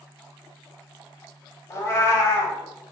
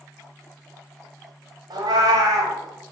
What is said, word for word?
(no speech)